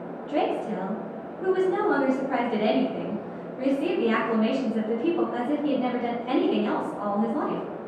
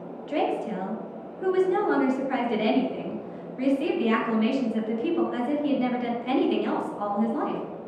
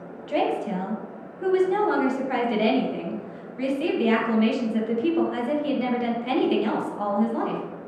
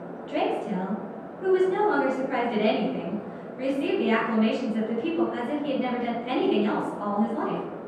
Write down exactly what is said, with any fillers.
Drakestail, who was no longer surprised at anything, received the acclamations of the people as if he had never done anything else all his life.